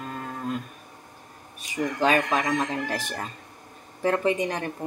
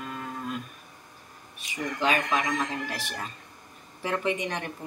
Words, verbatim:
uh, sugar para maganda siya. Pero pwede na rin po